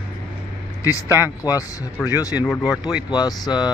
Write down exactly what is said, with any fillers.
This tank was produced in World War Two. It was uh,